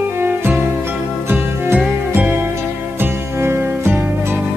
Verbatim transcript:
(no speech)